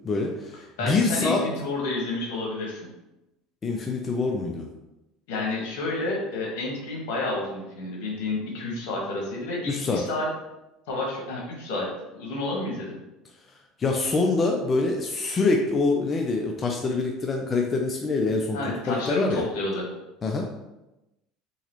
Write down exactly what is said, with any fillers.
Böyle bir Belki sen saat Infinity War'da izlemiş olabilirsin. Infinity War muydu? Yani şöyle e, Endgame bayağı uzun bir filmdi. Bildiğin iki üç saat arasıydı ve Üç ilk bir saat. saat savaş ha, üç saat. Uzun olanı mı izledin? Ya sonda böyle sürekli o neydi? O taşları biriktiren karakterin ismi neydi? En son Ha, kötü karakter taşları var mı ya. topluyordu? Hı hı.